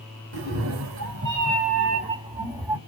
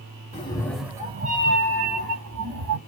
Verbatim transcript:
(no speech)